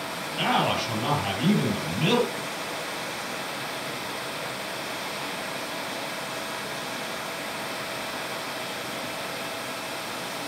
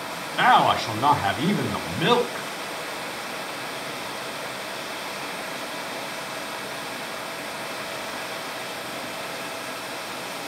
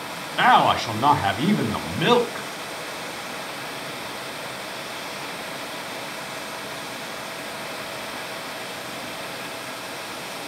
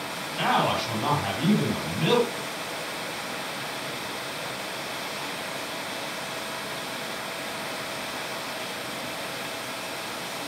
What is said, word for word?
Now I shall not have even the milk.